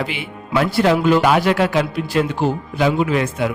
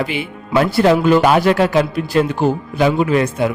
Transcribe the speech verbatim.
అవి మంచి రంగులో తాజాగా కనిపించేందుకు రంగును వేస్తారు.